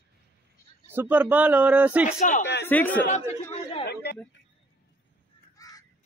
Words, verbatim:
super ball और six six